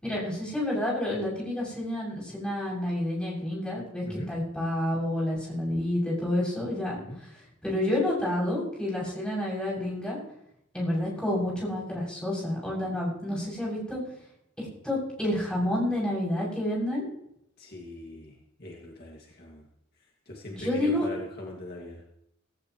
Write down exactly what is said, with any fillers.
Mira, no sé si es verdad, pero la típica cena, cena navideña gringa, ves que Ujú. está el pavo, la ensaladita y todo eso, ya. Pero yo he notado que la cena de Navidad gringa en verdad es como mucho más grasosa. Onda, no, no sé si has visto esto, el jamón de Navidad que venden. Sí, es brutal ese jamón. Yo siempre he Yo querido digo, probar el jamón de Navidad.